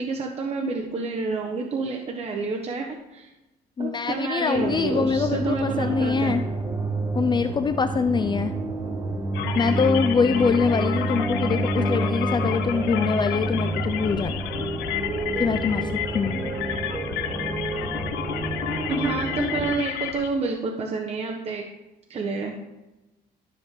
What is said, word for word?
के साथ तो मैं बिल्कुल ही नहीं रहूँगी, तू लेकर रह लियो चाहे, मैं भी नहीं मैं नहीं रहूंगी, रहूँगी वो मेरे को उससे, तो बिल्कुल मेरे को पसंद नहीं नफ़रत है। है। वो मेरे को भी पसंद नहीं है। मैं तो वही बोलने वाली थी तुमको कि देखो उस लड़की के साथ अगर तुम घूमने वाली हो तो मेरे को तो भूल जाना कि मैं तुम्हारे साथ घूमूं। हाँ, तो फिर मेरे को तो बिल्कुल पसंद नहीं है, अब देख ले।